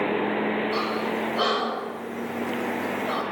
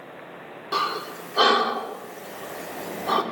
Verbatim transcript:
(no speech)